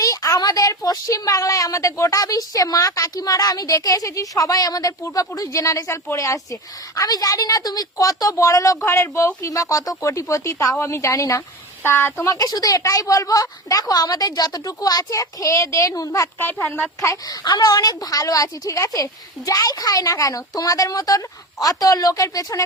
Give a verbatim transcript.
আমাদের পশ্চিম বাংলায়, আমাদের গোটা বিশ্বে মা কাকিমারা আমি দেখে এসেছি সবাই আমাদের পূর্বপুরুষ জেনারেশন পড়ে আসছে। আমি জানি না তুমি কত বড়লোক ঘরের বউ কিংবা কত কোটিপতি, তাও আমি জানি না। তা তোমাকে শুধু এটাই বলবো, দেখো আমাদের যতটুকু আছে খেয়ে দে, নুন ভাত খাই, ফ্যান ভাত খাই, আমরা অনেক ভালো আছি, ঠিক আছে? যাই খাই না কেন তোমাদের মতন অত লোকের পেছনে